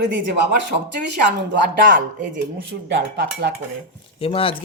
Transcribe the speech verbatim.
দিয়েছে বাবার সবচেয়ে বেশি আনন্দ। আর ডাল, এই যে মুসুর ডাল পাতলা করে।